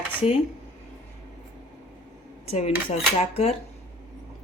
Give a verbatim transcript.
चवीनुसार साखर,